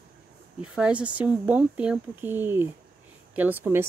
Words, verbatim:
E faz assim um bom tempo que, que elas começam